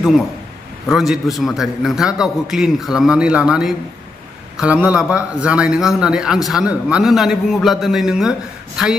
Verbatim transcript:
दङ रनजित बसुमतारी नोंथाङा गावखौ क्लिन खालामनानै लानानै खालामना लाबा जानाय नङा होननानै आं सानो मानो होननानै बुङोब्ला दिनै नोङो थाइ